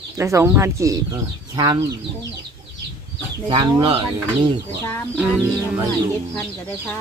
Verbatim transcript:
ได้สองพันกี่ช้ำช้ำร้อยนี่กว่ามาอยู่